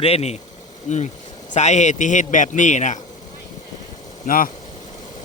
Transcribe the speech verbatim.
เด้นี่อืมสาเหตุที่เฮ็ดแบบนี้น่ะเนาะ